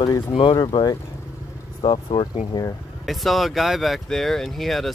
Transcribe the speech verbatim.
But his motorbike stops working here. I saw a guy back there and he had a